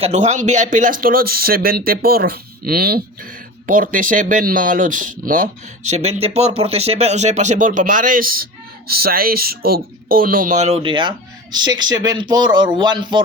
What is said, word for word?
Kaduhang V I P last to Lods, seventy-four. Hmm? forty-seven mga Lods, no? seventy-four, forty-seven, unsay possible pamares? Size og uno mga Lodi, ha? six seven four or one four